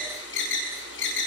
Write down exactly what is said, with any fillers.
(no speech)